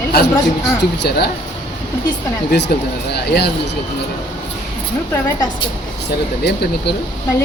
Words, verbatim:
చూపించారా? ఇప్పుడు తీసుకెళ్తున్నారా? ఏ హాస్పిటల్ తీసుకెళ్తున్నారు? Private hospital. సరే తల్లి, ఏం పేరు నీ పేరు?